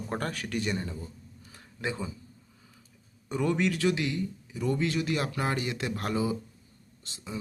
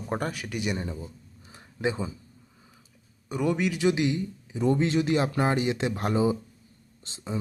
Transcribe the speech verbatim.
কটা সেটি জেনে নেব। দেখুন, রবির যদি রবি যদি আপনার ইয়েতে ভালো